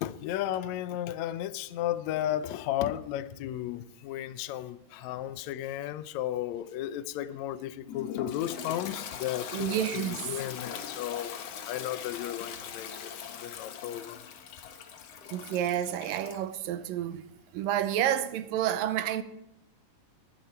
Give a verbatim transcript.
Yeah, I mean, and and it's not that hard, like to win some pounds again. So it, it's like more difficult to lose pounds than to Yes. win it. So I know that you're going to make it with no problem. Yes, I, I hope so too. But yes, people, um, I